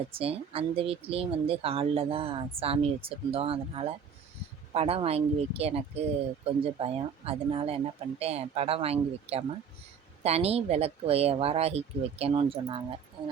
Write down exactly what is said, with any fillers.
வச்சேன். அந்த வீட்லேயும் வந்து ஹாலில் தான் சாமி வச்சுருந்தோம். அதனால் படம் வாங்கி வைக்க எனக்கு கொஞ்சம் பயம். அதனால் என்ன பண்ணிட்டேன், படம் வாங்கி வைக்காமல் தனி விளக்கு வை வாராகிக்கு வைக்கணும்னு சொன்னாங்க.